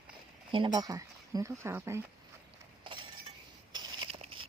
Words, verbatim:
เห็นแล้วบอกค่ะเห็นขาวๆไป